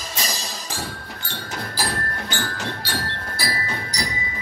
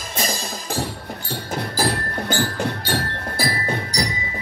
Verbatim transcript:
(no speech)